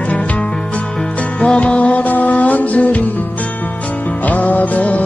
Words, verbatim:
mama nzuri ada